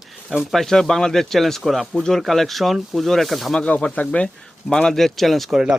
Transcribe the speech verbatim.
এবং প্রাইসটা বাংলাদেশ চ্যালেঞ্জ করা। পুজোর কালেকশন, পুজোর একটা ধামাকা অফার থাকবে, বাংলাদেশ চ্যালেঞ্জ করে।